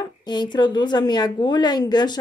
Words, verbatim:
introduz a minha agulha, engancha